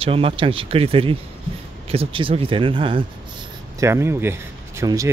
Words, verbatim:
저 막장 짓거리들이 계속 지속이 되는 한 대한민국의 경제